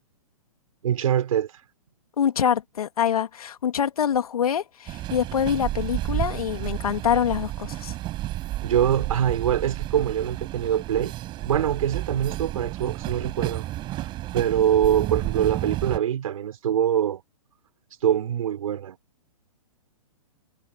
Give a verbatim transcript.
Uncharted. Uncharted, ahí va. Uncharted lo jugué y después vi la película y me encantaron las dos cosas. Yo, ajá, igual, es que como yo nunca he tenido Play, bueno, aunque ese también estuvo para Xbox, no recuerdo, pero por ejemplo la película la vi y también estuvo, estuvo muy buena.